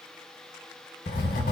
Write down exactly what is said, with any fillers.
(no speech)